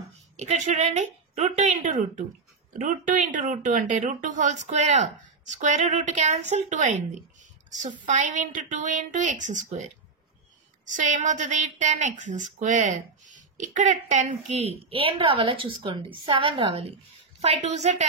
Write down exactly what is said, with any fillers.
ఇక్కడ చూడండి root two into root two root two into root two అంటే root two whole square square root cancel two అయింది so five into two into X square so ఏమవుతుంది ten X square ఇక్కడ ten కి ఏం రావాలో చూసుకోండి సెవెన్ రావాలి five two జా